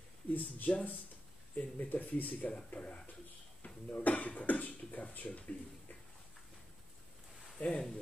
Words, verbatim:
is just a metaphysical apparatus in order to, capture, to capture being. And